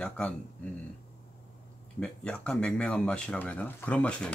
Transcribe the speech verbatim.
약간 음, 약간 맹맹한 맛이라고 해야 되나? 그런 맛이에요.